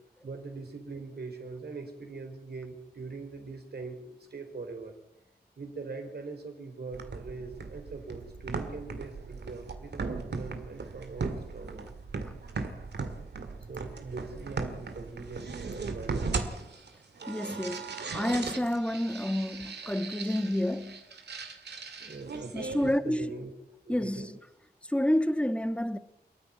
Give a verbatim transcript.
But the discipline, patience, and experience gained during the- this time stay forever. With the right balance of effort, rest, and support, student can face exams with confidence and perform strongly. So basically, in conclusion, from my side, Yes, yes. I also have one uh, conclusion here. uh, A okay, please student, continue. yes, Okay. students should remember that